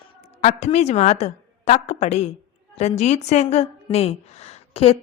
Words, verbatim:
ਅੱਠਵੀਂ ਜਮਾਤ ਤੱਕ ਪੜ੍ਹੇ। ਰਣਜੀਤ ਸਿੰਘ ਨੇ ਖੇਤ